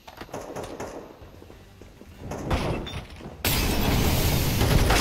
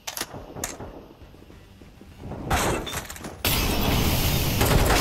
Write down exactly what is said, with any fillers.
(no speech)